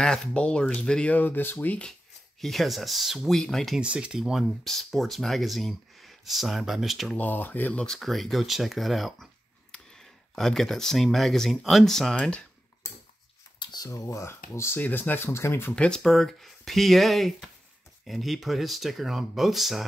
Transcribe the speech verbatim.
Math Bowler's video this week. He has a sweet nineteen sixty-one sports magazine signed by Mister Law. It looks great. Go check that out. I've got that same magazine unsigned. So uh, we'll see. This next one's coming from Pittsburgh, P A. And he put his sticker on both sides.